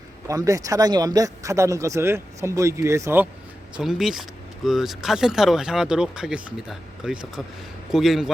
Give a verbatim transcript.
완벽 차량이 완벽하다는 것을 선보이기 위해서 정비 그 카센터로 향하도록 하겠습니다. 거기서 고객님과